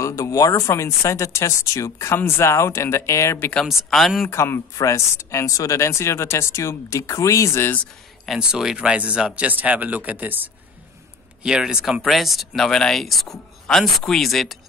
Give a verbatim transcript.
the water from inside the test tube comes out and the air becomes uncompressed, and so the density of the test tube decreases and so it rises up. Just have a look at this. Here it is compressed. Now when I unsqueeze it,